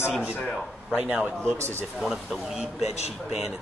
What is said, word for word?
seemed, right now it looks as if one of the lead bedsheet bandits